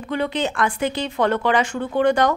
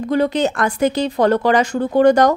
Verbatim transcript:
গুলোকে আজ থেকেই ফলো করা শুরু করে দাও।